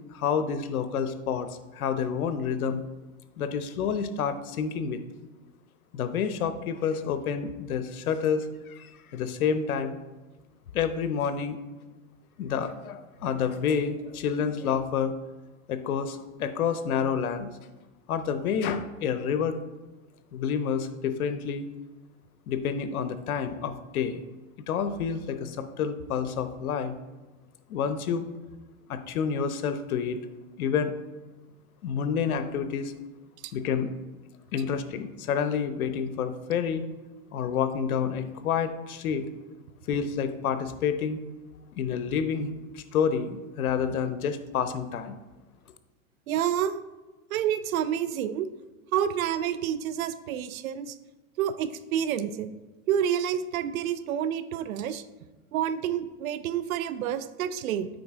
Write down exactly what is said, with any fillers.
how these local spots have their own rhythm that you slowly start syncing with. The way shopkeepers open their shutters at the same time every morning, the, or the way children's laughter echoes across narrow lands, or the way a river glimmers differently depending on the time of day. It all feels like a subtle pulse of life. Once you attune yourself to it, even mundane activities become interesting. Suddenly, waiting for a ferry or walking down a quiet street feels like participating in a living story rather than just passing time. Yeah, and it's amazing how travel teaches us patience through experiences. You realize that there is no need to rush, wanting waiting for a bus that's late.